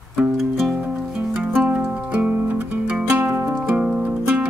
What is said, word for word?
(no speech)